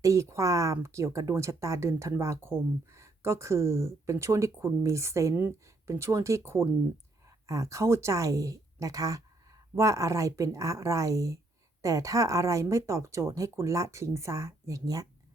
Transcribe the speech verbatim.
ตีความเกี่ยวกับดวงชะตาเดือนธันวาคมก็คือเป็นช่วงที่คุณมีเซนส์เป็นช่วงที่คุณเข้าใจนะคะว่าอะไรเป็นอะไรแต่ถ้าอะไรไม่ตอบโจทย์ให้คุณละทิ้งซะอย่างเงี้ย